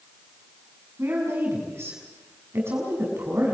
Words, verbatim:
We're ladies. It's only the poor